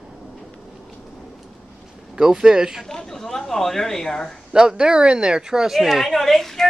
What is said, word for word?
Go fish. I thought there was a lot. Oh, there they are. No, they're in there. Trust yeah, me. Yeah, I know. They, they're